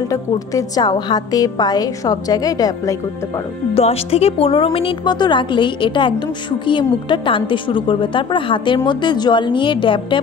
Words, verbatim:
করতে চাও হাতে পায়ে সব জায়গায় এটা অ্যাপ্লাই করতে পারো। দশ থেকে পনেরো মিনিট মতো রাখলেই এটা একদম শুকিয়ে মুখটা টানতে শুরু করবে। তারপর হাতের মধ্যে জল নিয়ে ড্যাব ড্যাব